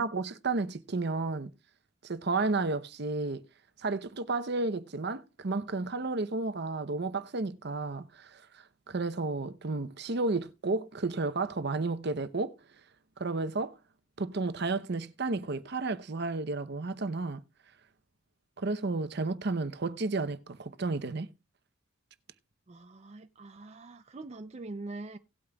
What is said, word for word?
하고 식단을 지키면 진짜 더할 나위 없이 살이 쭉쭉 빠지겠지만 그만큼 칼로리 소모가 너무 빡세니까 그래서 좀 식욕이 돋고 그 결과 더 많이 먹게 되고 그러면서 보통 다이어트는 식단이 거의 팔 할 구 할이라고 하잖아. 그래서 잘못하면 더 찌지 않을까 걱정이 되네. 아, 아, 그런 단점이 있네.